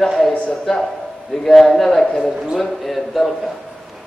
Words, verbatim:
haysata deegaanada kala duwan ee dalka